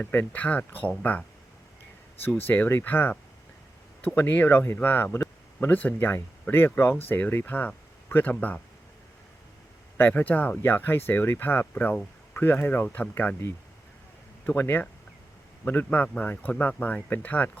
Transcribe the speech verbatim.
เป็นทาสของบาปสู่เสรีภาพทุกวันนี้เราเห็นว่ามนุษย์มนุษย์ส่วนใหญ่เรียกร้องเสรีภาพเพื่อทำบาปแต่พระเจ้าอยากให้เสรีภาพเราเพื่อให้เราทำการดีทุกวันนี้มนุษย์มากมายคนมากมายเป็นทาส